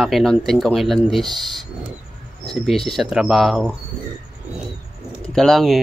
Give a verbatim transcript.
kinontent kong ilan dis kasi busy sa trabaho. Tika lang eh.